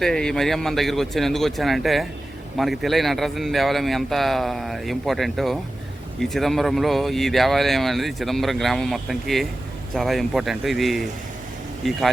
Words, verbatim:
ఈ మరియమ్మన్ దగ్గరికి వచ్చాను. ఎందుకు వచ్చానంటే మనకి తెలియని నటరాజన్ దేవాలయం ఎంత ఇంపార్టెంటో ఈ చిదంబరంలో ఈ దేవాలయం అనేది చిదంబరం గ్రామం మొత్తంకి చాలా ఇంపార్టెంట్. ఇది ఈ